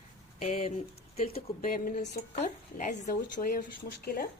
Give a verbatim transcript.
تلت كوبايه من السكر، اللي عايز يزود شويه مفيش مشكله.